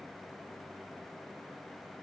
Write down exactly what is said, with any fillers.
(no speech)